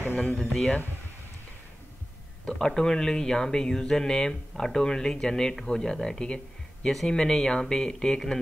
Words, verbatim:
आनंद दिया, तो ऑटोमेटिकली यहाँ पे यूज़र नेम ऑटोमेटिकली जनरेट हो जाता है। ठीक है, जैसे ही मैंने यहाँ पे टेक